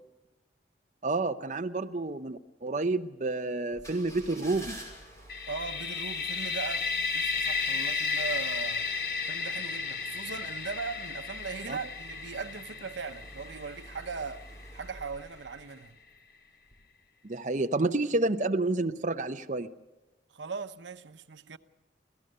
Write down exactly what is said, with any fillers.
اه كان عامل برضو من قريب آه، فيلم بيت الروبي. اه بيت الروبي الفيلم ده لسه صح والله. الفيلم ده الفيلم ده حلو جدا، خصوصا ان ده بقى من الافلام القليله اللي بيقدم فكره فعلا، اللي هو بيوريك حاجه حاجه حوالينا بنعاني منها. دي حقيقة. طب ما تيجي كده نتقابل وننزل نتفرج عليه شوية. خلاص ماشي مفيش مشكله.